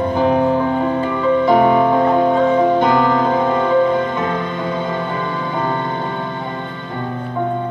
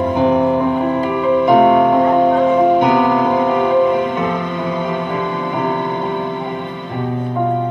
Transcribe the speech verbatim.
(no speech)